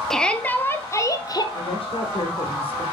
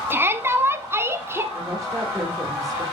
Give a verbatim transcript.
Ten dollars? Are you kidding? How much that pay for Easter?